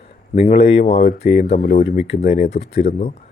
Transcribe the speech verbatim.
നിങ്ങളെയും ആ വ്യക്തിയെയും തമ്മിൽ ഒരുമിക്കുന്നതിനെ എതിർത്തിരുന്നു.